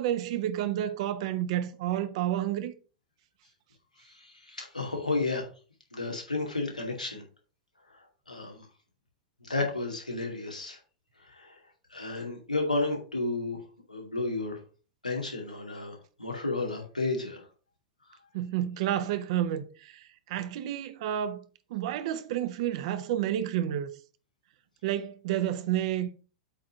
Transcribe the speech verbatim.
then she becomes a cop and gets all power hungry. Oh, oh yeah, the Springfield connection. Um, that was hilarious. And you're going to uh, blow your pension on a Motorola pager. Classic Herman. Actually, uh, why does Springfield have so many criminals? Like, there's a snake,